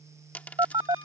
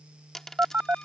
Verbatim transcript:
(no speech)